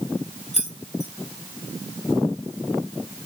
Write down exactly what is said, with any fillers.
(no speech)